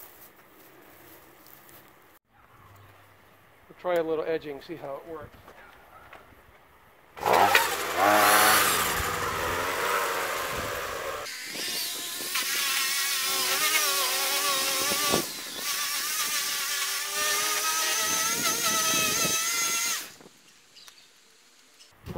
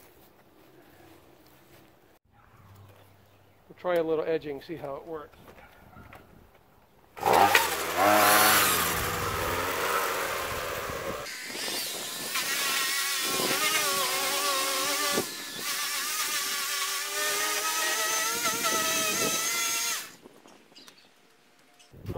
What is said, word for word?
We'll try a little edging, see how it works.